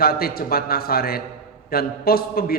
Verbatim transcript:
T Jemaat Nazaret, dan pos pembinaan